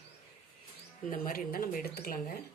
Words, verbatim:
இந்த மாதிரி இருந்தால் நம்ம எடுத்துக்கலாங்க.